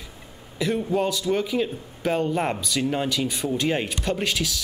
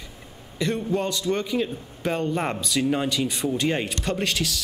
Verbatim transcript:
who, whilst working at Bell Labs in nineteen forty-eight, published his